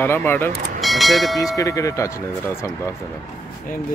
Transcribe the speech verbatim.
सारा मॉडल। अच्छा ये पीस केड़े केड़े टच ने जरा सानू दस देना।